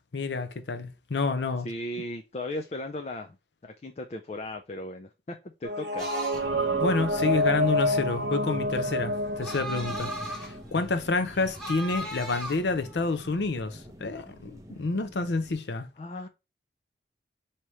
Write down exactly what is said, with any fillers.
Mira, ¿qué tal? No, no. Sí, todavía esperando la, la quinta temporada, pero bueno, te toca. Bueno, sigues ganando uno a cero. Voy con mi tercera, tercera pregunta. ¿Cuántas franjas tiene la bandera de Estados Unidos? Eh, no es tan sencilla. Ah,